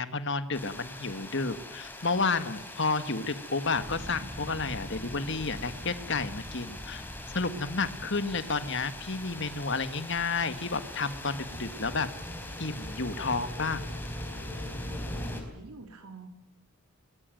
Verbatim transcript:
พอนอนดึกอ่ะมันหิวดึกเมื่อวานพอหิวดึกปุ๊บอ่ะก็สั่งพวกอะไรอ่ะเดลิเวอรี่อ่ะนักเก็ตไก่มากินสรุปน้ำหนักขึ้นเลยตอนนี้พี่มีเมนูอะไรง่ายๆที่แบบทำตอนดึกๆแล้วแบบอิ่มอยู่ท้องบ้าง